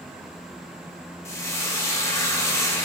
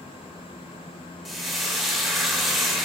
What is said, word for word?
(no speech)